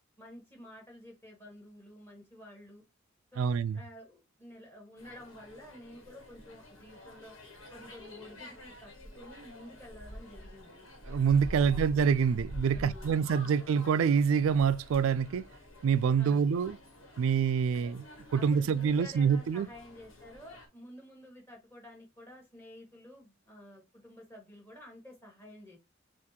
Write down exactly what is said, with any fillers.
మంచి మాటలు చెప్పే బంధువులు, మంచి వాళ్ళుతో అవునండి. ఆహ్, నెల ఉండడం వల్ల నేను కూడా కొంచెం జీవితంలో కొన్ని కొన్ని ఒడిదుడుకులు తట్టుకొని ముందుకెళ్ళడం జరిగింది. ముందుకెళ్ళటం జరిగింది. మీరు ఆ! కష్టమైన సబ్జెక్టులు కూడా ఈజీగా మార్చుకోవడానికి మీ ఆ! బంధువులు, మీ ఆ కుటుంబ సభ్యులు, బంధువులు ఎలా స్నేహితులు సహాయం చేశారో, ముందు ముందువి తట్టుకోవడానికి కూడా స్నేహితులు, ఆహ్, కుటుంబ సభ్యులు కూడా అంతే సహాయం చేశారు.